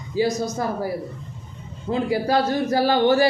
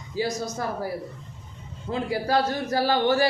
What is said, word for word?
ये सस्ता रहता है हुण कितना दूर चलना वो